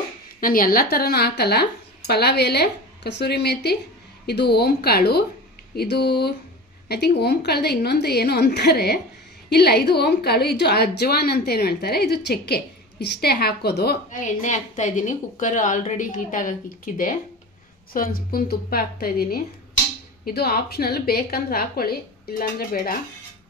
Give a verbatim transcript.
ನಾನು ಎಲ್ಲ ಥರನೂ ಹಾಕಲ್ಲ. ಪಲಾವ್ ಎಲೆ, ಕಸೂರಿ ಮೇಥಿ, ಇದು ಓಂ ಕಾಳು, ಇದು ಐ ಥಿಂಕ್ ಓಂ ಕಾಳ್ದ ಇನ್ನೊಂದು ಏನೋ ಅಂತಾರೆ, ಇಲ್ಲ ಇದು ಓಂ ಕಾಳು, ಇದು ಅಜ್ವಾನ್ ಅಂತೇನು ಹೇಳ್ತಾರೆ, ಇದು ಚಕ್ಕೆ. ಇಷ್ಟೇ ಹಾಕೋದು. ಎಣ್ಣೆ ಹಾಕ್ತಾ ಇದ್ದೀನಿ. Cooker already ಹೀಟಾಗಕ್ಕೆ ಇಕ್ಕಿದೆ. ಸೊ ಒಂದು ಸ್ಪೂನ್ ತುಪ್ಪ ಹಾಕ್ತಾ ಇದ್ದೀನಿ. ಇದು ಆಪ್ಷನಲ್, ಬೇಕಂದ್ರೆ ಹಾಕೊಳ್ಳಿ, ಇಲ್ಲಾಂದರೆ ಬೇಡ.